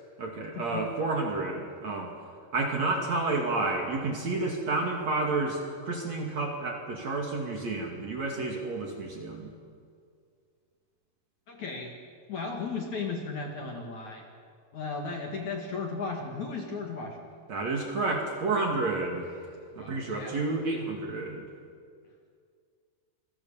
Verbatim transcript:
Okay, uh, four hundred. Um, I cannot tell a lie. You can see this Founding Fathers Christening Cup at the Charleston Museum, the U S A's oldest museum. Okay, well, who is famous for not telling a lie? Well, that, I think that's George Washington. Who is George Washington? That is correct. four hundred. I'm pretty sure up to eight hundred.